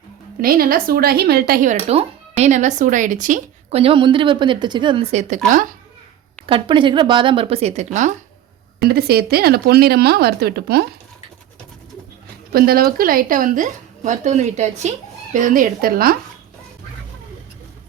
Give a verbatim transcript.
நெய் நல்லா சூடாகி மெல்ட் ஆகி வரட்டும். நெய் நல்லா சூடாகிடுச்சு. கொஞ்சமாக முந்திரி பருப்பு வந்து எடுத்து வச்சுருக்கு, அதை வந்து சேர்த்துக்கலாம். கட் பண்ணி வச்சுருக்கிற பாதாம் பருப்பு சேர்த்துக்கலாம். ரெண்டுத்தையும் சேர்த்து நல்லா பொன்னிறமாக வறுத்து விட்டுப்போம். இப்போ இந்த அளவுக்கு லைட்டாக வந்து வறுத்து வந்து விட்டாச்சு. இதை வந்து எடுத்துடலாம்.